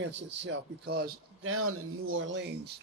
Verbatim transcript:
itself, because down in New Orleans,